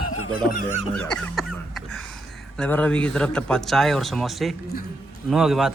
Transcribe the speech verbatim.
Le verrà vi che tratta pacciai or samosi. No che va